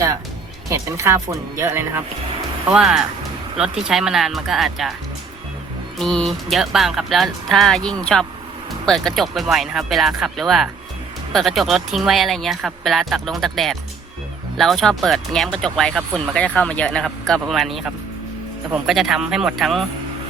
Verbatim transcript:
จะเห็นเป็นค่าฝุ่นเยอะเลยนะครับเพราะว่ารถที่ใช้มานานมันก็อาจจะมีเยอะบ้างครับแล้วถ้ายิ่งชอบเปิดกระจกบ่อยๆนะครับเวลาขับหรือว่าเปิดกระจกรถทิ้งไว้อะไรเงี้ยครับเวลาตักลงตักแดดเราชอบเปิดแง้มกระจกไว้ครับฝุ่นมันก็จะเข้ามาเยอะนะครับก็ประมาณนี้ครับแต่ผมก็จะทำให้หมดทั้ง